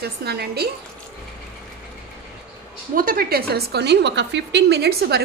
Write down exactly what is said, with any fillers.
చేస్తున్నానండి. మూత పెట్టేసేసుకొని ఒక ఫిఫ్టీన్ మినిట్స్ వరకు